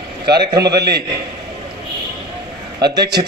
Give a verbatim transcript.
ಕಾರ್ಯಕ್ರಮದಲ್ಲಿ ಅಧ್ಯಕ್ಷತೆ